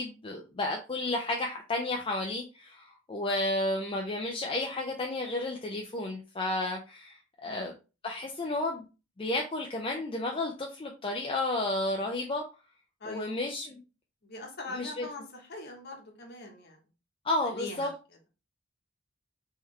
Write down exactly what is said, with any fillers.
ب بقى كل حاجة ح تانية حواليه، وما بيعملش أي حاجة تانية غير التليفون، ف آآ باحس إن هو بياكل كمان دماغ الطفل بطريقة رهيبة، أيوه، ومش بيأثّر مش عليها بت طبعًا صحيًا برضه كمان يعني، آه عينيها بالضبط. وكده.